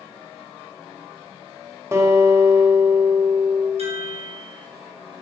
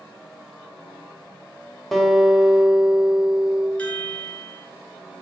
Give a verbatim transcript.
(no speech)